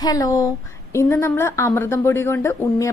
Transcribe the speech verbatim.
hello, ഇന്ന് നമ്മൾ അമൃതം പൊടി കൊണ്ട് ഉണ്ണിയപ്പം